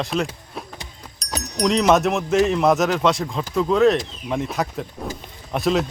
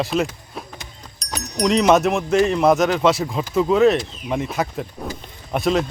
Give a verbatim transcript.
আসলে উনি মাঝে মধ্যে এই মাজারের পাশে গর্ত করে মানে থাকতেন। আসলে